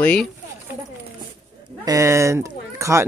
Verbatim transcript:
and cotton